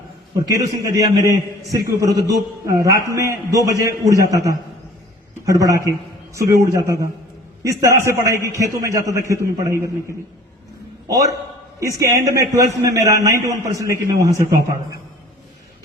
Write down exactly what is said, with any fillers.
और केरोसिन का दिया मेरे सिर के ऊपर, तो दो रात में दो बजे उड़ जाता था हड़बड़ा के, सुबह उड़ जाता था। इस तरह से पढ़ाई की, खेतों में जाता था खेतों में पढ़ाई करने के लिए। और इसके एंड में ट्वेल्थ में मेरा नाइन्टी वन परसेंट लेके मैं वहां से टॉप आ गया।